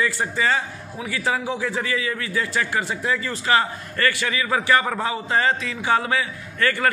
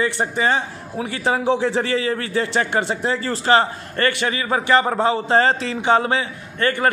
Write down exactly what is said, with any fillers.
देख सकते हैं, उनकी तरंगों के जरिए ये भी देख चेक कर सकते हैं कि उसका एक शरीर पर क्या प्रभाव होता है। तीन काल में एक लड़की